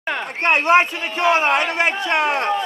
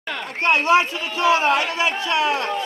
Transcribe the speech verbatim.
Okay, right in the corner, in the red shirt.